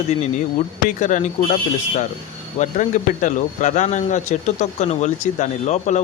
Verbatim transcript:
దీనిని వుడ్ పీకర్ అని కూడా పిలుస్తారు. వడ్రంగి పిట్టలు ప్రధానంగా చెట్టు తొక్కను ఒలిచి దాని లోపల